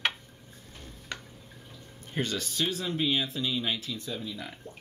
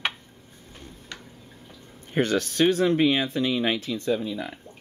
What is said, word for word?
Here's a Susan B. Anthony nineteen seventy-nine.